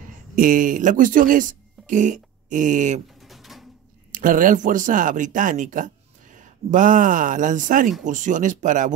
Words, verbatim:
Eh, la cuestión es que eh, la Real Fuerza Británica va a lanzar incursiones para